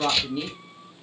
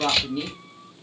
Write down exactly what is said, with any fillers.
ini